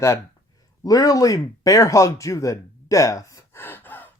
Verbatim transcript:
that literally bear hugged you to death.